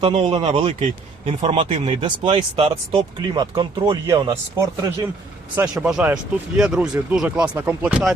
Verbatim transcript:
Встановлено великий інформативний дисплей, старт-стоп, клімат-контроль, є у нас спорт-режим. Все, що бажаєш, тут є, друзі, дуже класна комплектація.